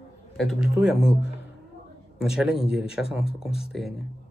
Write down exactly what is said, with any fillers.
Эту плиту я мыл в начале недели, сейчас она в таком состоянии.